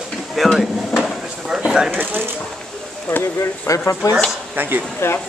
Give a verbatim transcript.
Billy. Sign a picture. For you, Billy. Wait, front, please. Thank you.